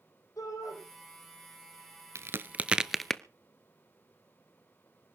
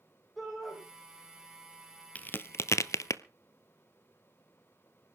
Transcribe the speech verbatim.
(no speech)